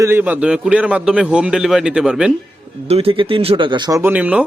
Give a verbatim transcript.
মাধ্যমে কুরিয়ার মাধ্যমে home delivery নিতে পারবেন দুই থেকে তিনশো টাকা সর্বনিম্ন